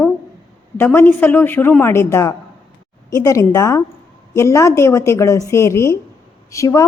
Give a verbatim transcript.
ದಮನಿಸಲು ಶುರು ಮಾಡಿದ್ದ. ಇದರಿಂದ ಎಲ್ಲ ದೇವತೆಗಳು ಸೇರಿ ಶಿವ